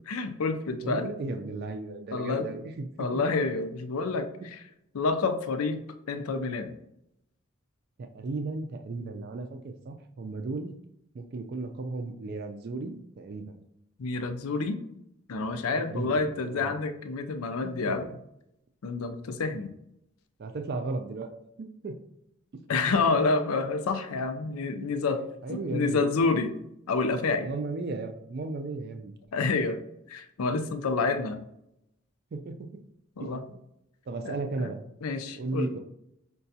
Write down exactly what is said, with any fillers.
قلت بتفعل. يا ابن اللعيبة ده جامد والله أوي. والله مش بقول لك. لقب فريق انتر ميلان. تقريبا تقريبا لو أنا فاكر صح هم دول ممكن يكون لقبهم نيراتزوري تقريبا. ميراتزوري. انا مش عارف والله، تقريبا انت ازاي اه عندك كمية المعلومات دي يا عم؟ انت متساهل. هتطلع غلط دلوقتي. اه لا صح يا عم، نيزات أيوه يا ابني. نيزاتزوري او الافاعي. ماما مية يا ابني، ماما مية يا ابني. ايوه. هو لسه مطلعيننا والله. طب أسألك أنا بقى، ماشي قول لي قول.